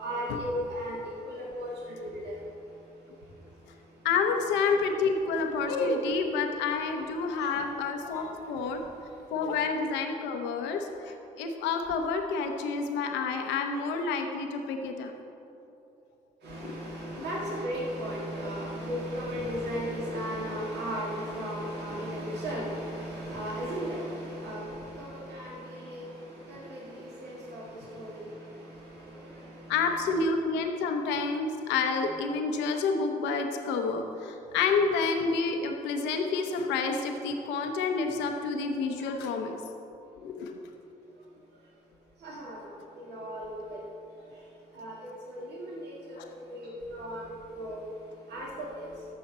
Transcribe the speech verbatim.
Are you an equal opportunity today? I would say I'm pretty equal opportunity, but I do have a soft spot for well designed covers. If a cover catches my eye, I'm more likely to pick it up. That's a great point. Uh, good cover design is an uh, art from uh, yourself, uh, isn't it? Uh, cover can be convey the essence of the story. Absolutely, and sometimes I'll even judge a book by its cover and then be pleasantly surprised if the content lives up to the visual promise. Haha, we all will. Uh, it's a human nature to be drawn to aesthetics.